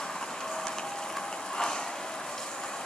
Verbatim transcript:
(no speech)